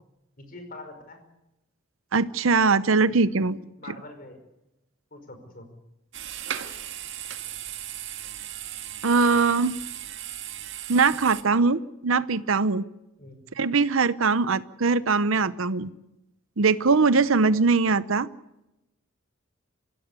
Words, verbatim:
अच्छा चलो ठीक है। अ, ना खाता हूँ ना पीता हूँ, फिर भी हर काम आ, हर काम में आता हूँ। देखो मुझे समझ नहीं आता।